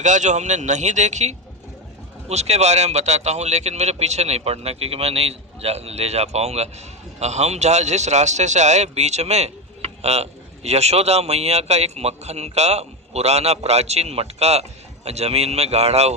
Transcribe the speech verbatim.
जगह जो हमने नहीं देखी उसके बारे में बताता हूँ, लेकिन मेरे पीछे नहीं पड़ना क्योंकि मैं नहीं जा, ले जा पाऊँगा। हम जहाँ जिस रास्ते से आए बीच में यशोदा मैया का एक मक्खन का पुराना प्राचीन मटका ज़मीन में गाढ़ा